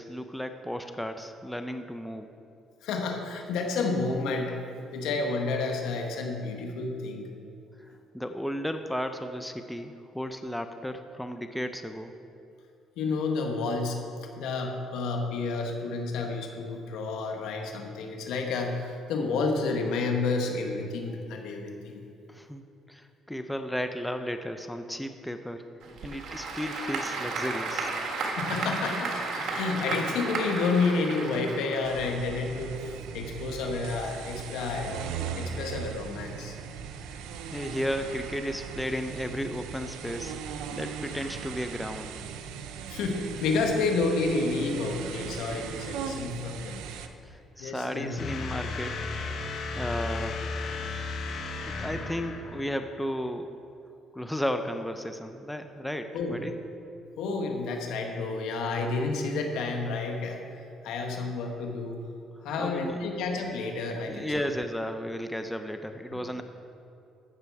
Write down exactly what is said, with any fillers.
look like postcards learning to move. That's a moment which I wondered as a, it's a beautiful thing. The older parts of the city holds laughter from decades ago. You know the walls, the uh, peer students have used to draw or write something. It's like uh, the walls remembers everything and everything. People write love letters on cheap paper and it still feels luxurious. I think we don't need any Wi-Fi or internet to expose our uh, extra, express our romance. Here, cricket is played in every open space that pretends to be a ground. Because they don't need any boundaries or any suggestions from them. Just Sarees in uh, market. Uh, I think we have to close our conversation. Ri- Right, buddy? oh, oh, that's right, bro. Yeah, I didn't see that time. Right, I have some work to do. How will we catch up later? I can say. Yes, yes, uh, we will catch up later. It was a